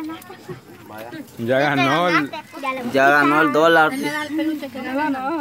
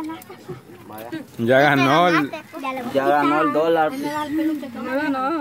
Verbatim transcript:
Ya ganó el, ya ganó el dólar.